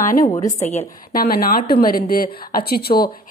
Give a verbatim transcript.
ஒரு செயல். நம்ம நாட்டு மருந்து அச்சுச்சோ